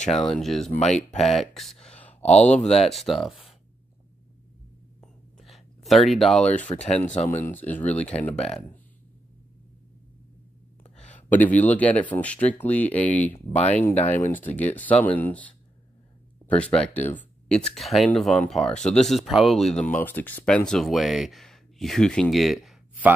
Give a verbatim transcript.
challenges, might packs, all of that stuff. thirty dollars for ten summons is really kind of bad. But if you look at it from strictly a buying diamonds to get summons perspective, it's kind of on par. So this is probably the most expensive way you can get